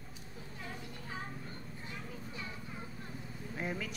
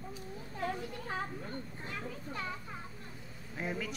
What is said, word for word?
Ayan, may